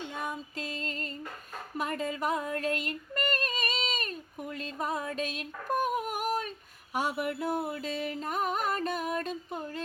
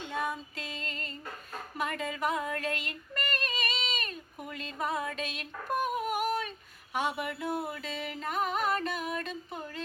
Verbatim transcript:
எல்லாம் தேன் மடல் வாழையின் மேல் குளிர் வாடையின் போல் அவனோடு நானாடும் பொழுது